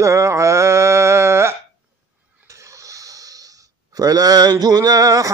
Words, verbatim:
فلا جناح